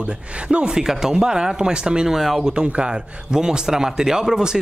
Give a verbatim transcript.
Não fica tão barato, mas também não é algo tão caro. Vou mostrar material para vocês